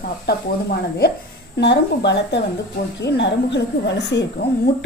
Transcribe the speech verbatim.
சாப்பிட்டா போதுமானது. நரம்பு பலத்தை வந்து போக்கி நரம்புகளுக்கு வலு சேர்க்கும். மூட்டு